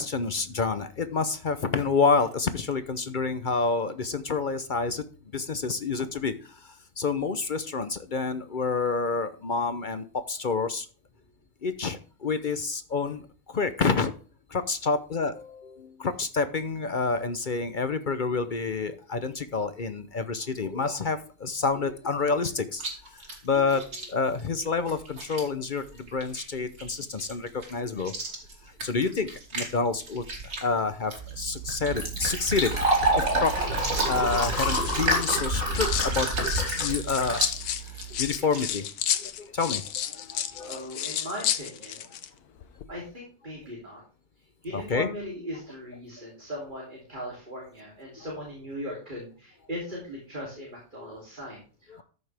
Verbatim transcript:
Questions, John. It must have been wild, especially considering how decentralized businesses used to be. So most restaurants then were mom and pop stores, each with its own quirk. Croc stop, uh, croc stepping uh, and saying every burger will be identical in every city must have sounded unrealistic. But uh, his level of control ensured the brand stayed consistent and recognizable. So, do you think McDonald's would uh, have succeeded succeeded if Kroc uh, hadn't been so strict about u- uh, uniformity? Tell me. Well, in my opinion, I think maybe not. Okay. Uniformity is the reason someone in California and someone in New York could instantly trust a McDonald's sign.